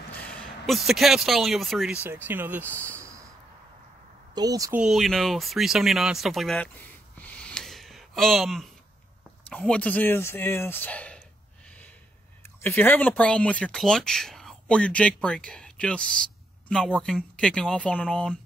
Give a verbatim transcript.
with the cab styling of a three eighty-six. You know, this, the old school, you know, three seventy-nine, stuff like that. Um, what this is, is if you're having a problem with your clutch or your jake brake just not working, kicking off on and on,